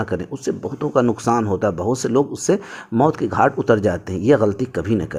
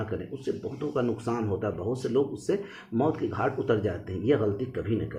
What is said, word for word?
करें, उससे बहुतों का नुकसान होता है, बहुत से लोग उससे मौत के घाट उतर जाते हैं। यह गलती कभी न करें।